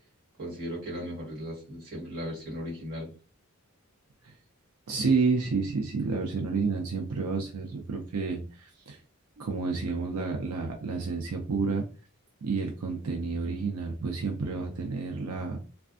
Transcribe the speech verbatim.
Considero que la mejor es la- siempre la versión original. Sí, sí, sí, sí, la versión original siempre va a ser, yo creo que, como decíamos, la, la, la esencia pura y el contenido original, pues siempre va a tener la,